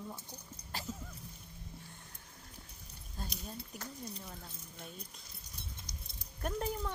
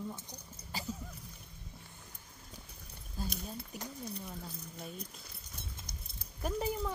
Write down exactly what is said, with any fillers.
Ano ako? Ayan, tingnan nyo naman ang lake. Ganda yung mga